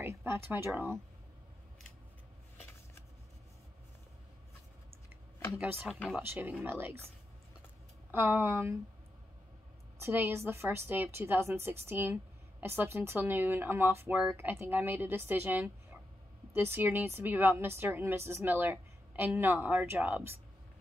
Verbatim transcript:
Sorry, back to my journal. I think I was talking about shaving my legs. Um, today is the first day of two thousand sixteen. I slept until noon. I'm off work. I think I made a decision. This year needs to be about Mister and Missus Miller and not our jobs.